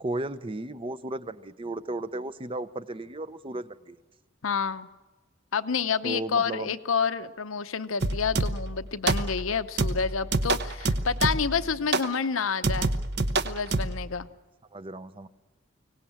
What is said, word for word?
कोयल थी, वो सूरज बन गई थी, उड़ते उड़ते वो सीधा ऊपर चली गई और वो सूरज बन गई। हाँ। अब नहीं, अभी तो एक और मतलब अब एक और प्रमोशन कर दिया तो मोमबत्ती बन गई है अब सूरज। अब तो पता नहीं, बस उसमें घमंड ना आ जाए सूरज बनने का। समझ रहा हूँ समझ